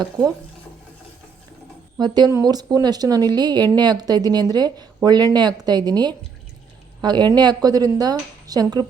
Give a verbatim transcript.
ಸಾಕು. ಮತ್ತು ಒಂದು ಮೂರು ಸ್ಪೂನಷ್ಟು ನಾನಿಲ್ಲಿ ಎಣ್ಣೆ ಹಾಕ್ತಾಯಿದ್ದೀನಿ, ಅಂದರೆ ಒಳ್ಳೆಣ್ಣೆ ಹಾಕ್ತಾಯಿದ್ದೀನಿ. ಆ ಎಣ್ಣೆ ಹಾಕೋದ್ರಿಂದ ಶಂಕರ